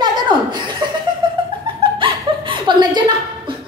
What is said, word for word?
Gaganon. Pag nandiyan na,